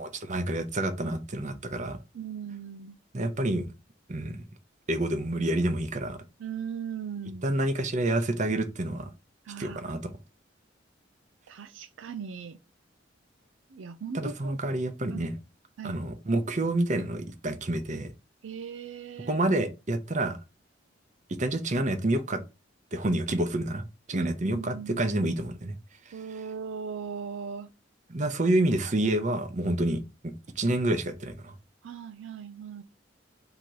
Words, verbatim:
ちょっと前からやってたかったなっていうのがあったから、うん。やっぱり、うん、英語でも無理やりでもいいから、うー一ん。旦何かしらやらせてあげるっていうのは必要かなああ、と思う。確かに。いや、本ただ当そう。その代わりやっぱりはい。ね、はい。あの、目標みたいなのを一旦決めて、ここまえでやったら、一旦じゃあ違うのやってみようかって本人が希望するなら、違うのやってみようかっていう感じでもいいと思うんだよね。ー、おー。だからそういう意味で水泳はもう本当にいちねんぐらいしかやってないかな。はいはいはい。